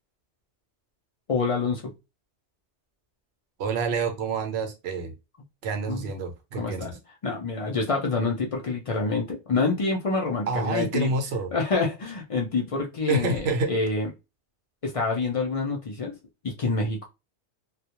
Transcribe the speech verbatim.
Hola Alonso, Hola Leo, ¿cómo andas? Eh, ¿qué andas ¿cómo haciendo? ¿Qué cómo estás? piensas? No, mira, yo estaba pensando en ti porque literalmente, no en ti en forma romántica, sino en ¡Ay, qué ti, hermoso! en ti porque eh, estaba viendo algunas noticias y que en México